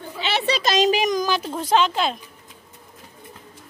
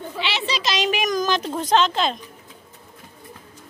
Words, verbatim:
ऐसे कहीं भी मत घुसा कर।